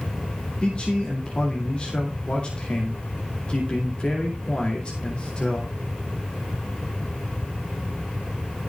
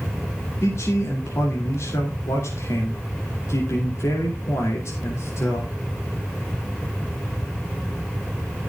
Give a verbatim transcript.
Peachy and Polynesia watched him, keeping very quiet and still.